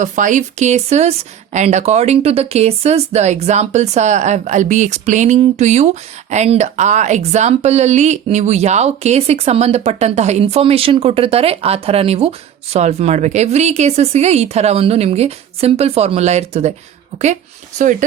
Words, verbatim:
uh, five cases, and according to the cases, the examples are, I'll be explaining to you. And ಆ example ಅಲ್ಲಿ ನೀವು ಯಾವ ಕೇಸಿಗೆ ಸಂಬಂಧಪಟ್ಟಂತಹ information ಕೊಟ್ಟಿರ್ತಾರೆ ಆ ತರ ನೀವು ಸಾಲ್ವ್ ಮಾಡ್ಬೇಕು. ಎವ್ರಿ ಕೇಸಸ್ಗೆ ಈ ತರ ಒಂದು ನಿಮಗೆ ಸಿಂಪಲ್ ಫಾರ್ಮುಲಾ ಇರ್ತದೆ. Okay, so it